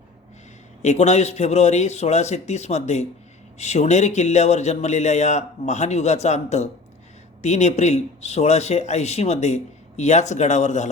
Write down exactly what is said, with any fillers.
एकोणावीस फेब्रुवारी सोळाशे तीसमध्ये शिवनेरी किल्ल्यावर जन्मलेल्या या महान युगाचा अंत तीन एप्रिल सोळाशे ऐंशीमध्ये याच गडावर झाला.